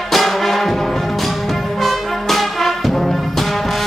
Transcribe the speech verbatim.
(no speech)